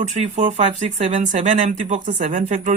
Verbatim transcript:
three four five six seven seven empty boxes seven factorial